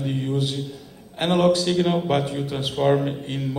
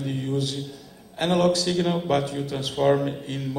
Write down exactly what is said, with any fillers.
You use analog signal, but you transform in